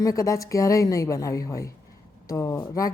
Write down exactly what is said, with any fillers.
તમે કદાચ ક્યારેય નહીં બનાવી હોય તો રાગી